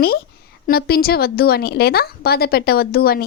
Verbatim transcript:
నొప్పించవద్దు అని లేదా బాధ పెట్టవద్దు అని.